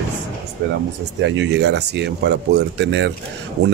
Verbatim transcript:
Esperamos este año llegar a cien para poder tener una